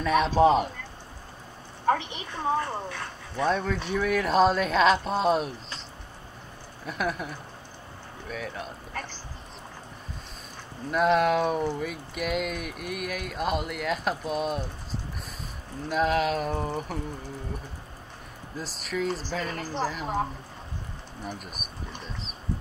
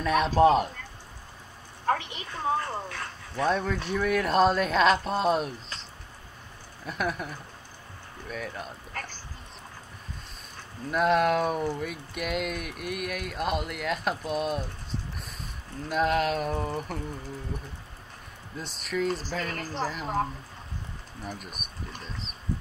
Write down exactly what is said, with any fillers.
An apple. I already ate them all. Why would you eat all the apples? You ate all the apples. No, we gave, he ate all the apples. No. This tree's burning down. I'll just do this.